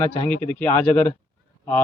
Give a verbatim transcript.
चाहेंगे कि देखिए आज अगर